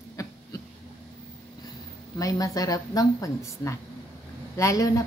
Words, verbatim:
May masarap ng pang-snack. Lalo na